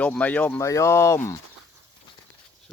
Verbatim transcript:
ยมมายมมายม